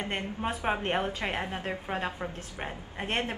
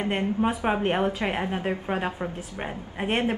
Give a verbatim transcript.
And then most probably I will try another product from this brand. Again, the